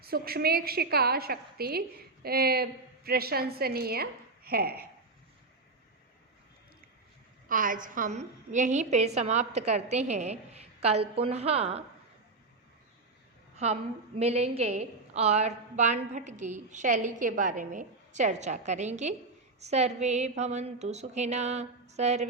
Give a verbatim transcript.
सूक्ष्मेक्षिका शक्ति प्रशंसनीय है। आज हम यहीं पे समाप्त करते हैं। कल पुनः हम मिलेंगे और बाणभट्ट की शैली के बारे में चर्चा करेंगे। सर्वे भवन्तु सुखिनः। सर्वे